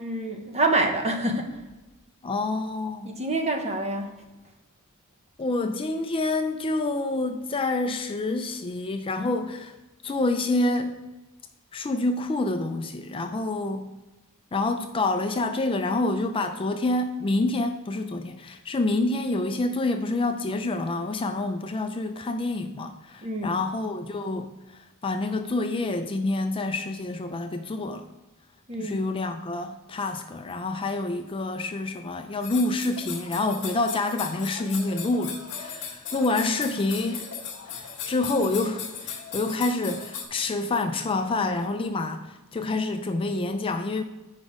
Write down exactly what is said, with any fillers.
嗯，他买的。哦，你今天干啥了呀？我今天就在实习，然后做一些数据库的东西，然后然后搞了一下这个，然后我就把昨天、明天不是昨天，是明天有一些作业不是要截止了吗？我想着我们不是要去看电影吗？然嗯后我就把那个作业今天在实习的时候把它给做了。就是有嗯两个 task，然后还有一个是什么要录视频，然后我回到家就把那个视频给录了。录完视频之后，我又我又开始吃饭，吃完饭然后立马就开始准备演讲，因为